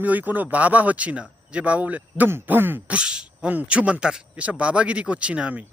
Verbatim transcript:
আমি ওই কোনো বাবা হচ্ছি না যে বাবা বলে দুম ভুম ভুস হং ছুমন্তার, এসব বাবাগিরি করছি না আমি।